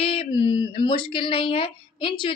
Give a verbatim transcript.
मुश्किल नहीं है। इन